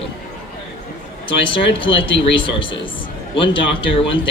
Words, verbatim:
So I started collecting resources. One doctor, one